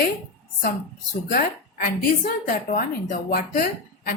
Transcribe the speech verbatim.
some sugar and dissolve that one in the water and